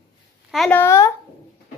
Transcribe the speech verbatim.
hello